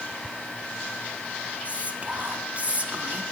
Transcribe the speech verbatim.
Stop screaming.